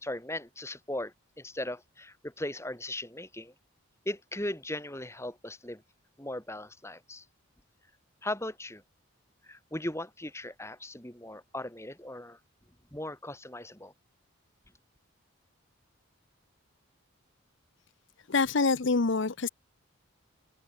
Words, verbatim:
sorry, meant to support instead of replace our decision making, it could genuinely help us live more balanced lives. How about you? Would you want future apps to be more automated or more customizable? Definitely more